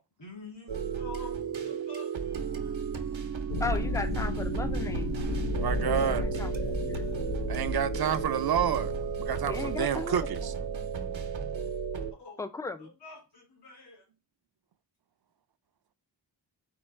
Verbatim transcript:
Oh, you got time for the mother name. My God. I ain't got time for the Lord. I got time for some damn cookies. For crib.